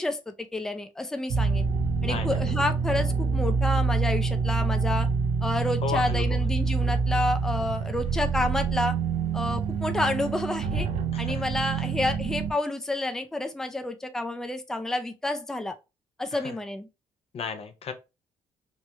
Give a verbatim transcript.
असतं ते केल्याने, असं मी सांगेन. आणि नाही, खू नाही. हा खरंच खूप मोठा माझ्या आयुष्यातला माझा अ, हो, रोजच्या अनुभव. दैनंदिन जीवनातला अ, रोजच्या कामातला अ, खूप मोठा अनुभव आहे आणि मला हे हे पाऊल उचलल्याने खरंच माझ्या रोजच्या कामामध्ये चांगला विकास झाला, असं मी म्हणेन. नाही, नाही. खरं